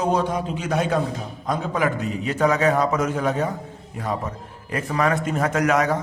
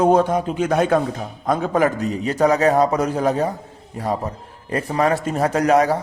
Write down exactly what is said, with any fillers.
हुआ था क्योंकि दाहिक अंक था, अंक पलट दिए, ये चला गया यहाँ पर और ये चला गया यहाँ पर, एक्स माइनस तीन यहाँ चल जाएगा,